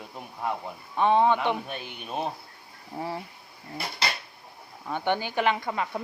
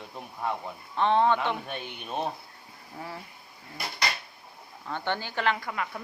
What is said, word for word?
ต้มข้าวก่อนอ๋อต้มใส่อีกเนาะอ๋ออ๋อตอนนี้กำลังขมัก